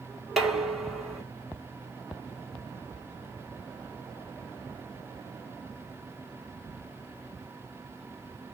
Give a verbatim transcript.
(no speech)